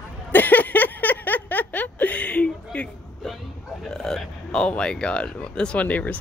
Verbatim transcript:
Oh my god, this one neighbor's